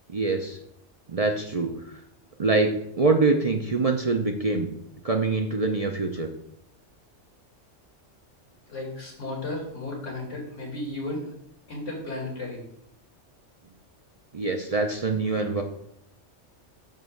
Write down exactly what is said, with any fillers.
Yes, that's true. Like, what do you think humans will become coming into the near future? Yes, that's the new environment.